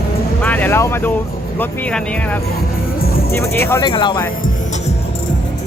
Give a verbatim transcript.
มาเดี๋ยวเรามาดูรถพี่คันนี้กันครับที่เมื่อกี้เขาเล่นกับเราไป